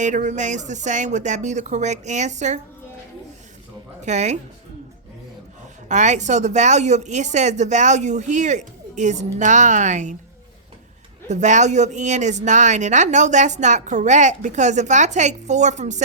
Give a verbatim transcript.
Data remains the same. Would that be the correct answer? Okay. All right. So the value of, it says the value here is nine. The value of n is nine. And I know that's not correct, because if I take four from